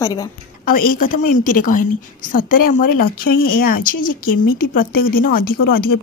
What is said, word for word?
करवा। आ ए कथा मुझे एमती कहनी सतरे आमर लक्ष्य ही यह अच्छी जे केमिति प्रत्येक दिन अधिक अधिक